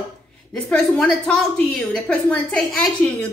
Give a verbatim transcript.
This person want to talk to you. That person want to take action on you.